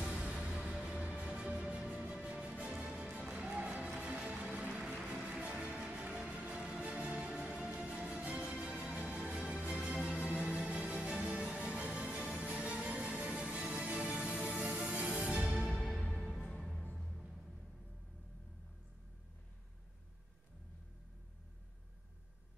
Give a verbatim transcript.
(no speech)